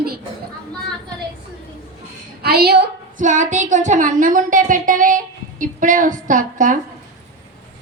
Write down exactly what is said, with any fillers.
అయ్యో స్వాతి, కొంచెం అన్నం ఉంటే పెట్టవే. ఇప్పుడే వస్తా అక్క.